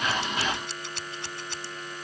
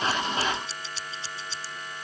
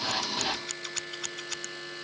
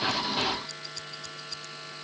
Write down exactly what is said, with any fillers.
(no speech)